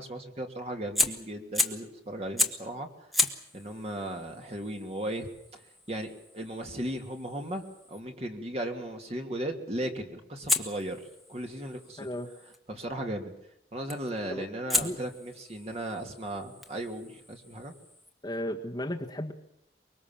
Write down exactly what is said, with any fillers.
عشان كده بصراحة جامدين جدًا، لازم تتفرّج عليهم بصراحة، لإن هُم حلوين، وهو إيه، يعني الممثلين هم، هم أو ممكن بييجي عليهم ممثلين جداد، لكن القصة بتتغيّر، كل season ليه حلو قصته، أوي. فبصراحة جامد. ونظرًا ل طب لإن أنا قُلت لك نِفْسي إن أنا أسمع أيوه قُل، عايز تقول حاجة؟ آآ بما إنّك بتحب